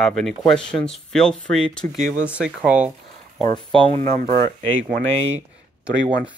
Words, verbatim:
Have any questions, feel free to give us a call. Our phone number eight one eight, three one